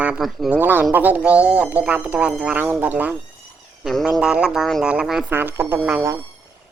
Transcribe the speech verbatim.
பார்ப்போம். நீங்களாம் எந்த சைடு போய் எப்படி பார்த்துட்டு வந்து வராங்கன்னு தெரியல. நம்ம இந்த வரல போவோம், இந்த வரல போனால் சாப்பிட்டுட்டும்பாங்க.